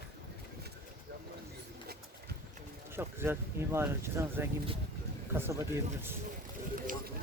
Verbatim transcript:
Çok güzel, mimari açıdan zengin bir kasaba diyebiliriz.